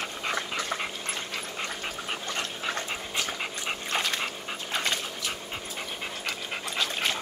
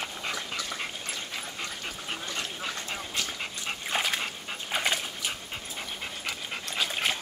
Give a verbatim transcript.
(no speech)